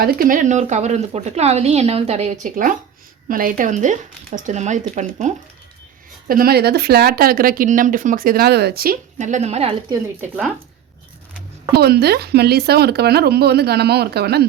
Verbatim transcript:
அதுக்கு மேலே இன்னொரு கவர் வந்து போட்டுக்கலாம். அதுலேயும் எண்ணெய் வந்து தடவி வச்சுக்கலாம். நம்ம லைட்டாக வந்து ஃபஸ்ட்டு இந்த மாதிரி இது பண்ணிப்போம். இப்போ இந்த மாதிரி ஏதாவது ஃப்ளாட்டாக இருக்கிற கிண்ணம் டிஃபன் பாக்ஸ் எதனால வச்சு நல்லா இந்த மாதிரி அழுத்தி வந்து விட்டுக்கலாம். ரொம்ப வந்து மெல்லிசாகவும் இருக்க வேணாம், ரொம்ப வந்து கனமாகவும் இருக்க வேணாம்.